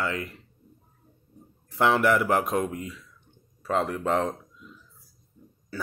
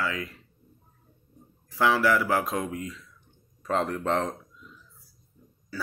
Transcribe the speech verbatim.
I found out about Kobe probably about